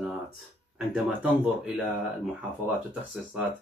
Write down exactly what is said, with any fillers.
عندما تنظر إلى المحافظات والتخصيصات